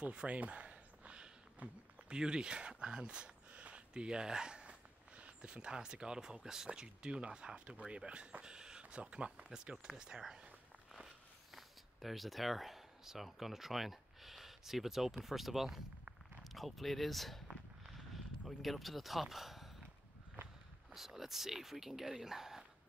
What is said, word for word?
full frame beauty and the uh, the fantastic autofocus that you do not have to worry about. So come on, let's go to this tower. There's the tower. So I'm going to try and see if it's open first of all. Hopefully it is. We can get up to the top. So let's see if we can get in.